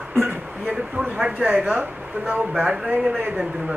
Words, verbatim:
ये अगर टूल हट जाएगा तो ना वो बैड रहेंगे ना ये जेंटलमैन।